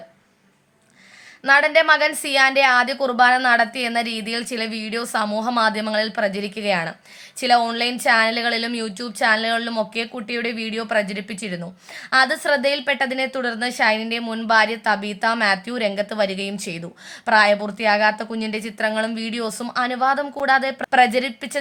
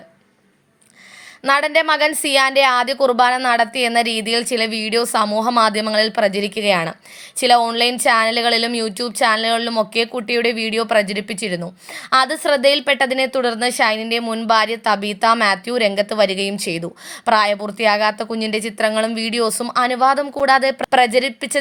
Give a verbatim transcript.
നടന്റെ മകൻ സിയാന്റെ ആദ്യ കുർബാന നടത്തി എന്ന രീതിയിൽ ചില വീഡിയോ സമൂഹ മാധ്യമങ്ങളിൽ പ്രചരിക്കുകയാണ്. ചില ഓൺലൈൻ ചാനലുകളിലും യൂട്യൂബ് ചാനലുകളിലും ഒക്കെ കുട്ടിയുടെ വീഡിയോ പ്രചരിപ്പിച്ചിരുന്നു. അത് ശ്രദ്ധയിൽപ്പെട്ടതിനെ തുടർന്ന് ഷൈനിന്റെ മുൻ ഭാര്യ തബീത്ത മാത്യു രംഗത്ത് വരികയും ചെയ്തു. പ്രായപൂർത്തിയാകാത്ത കുഞ്ഞിന്റെ ചിത്രങ്ങളും വീഡിയോസും അനുവാദം കൂടാതെ പ്രചരിപ്പിച്ച